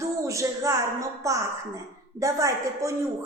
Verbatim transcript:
дуже гарно пахне. Давайте понюхаємо.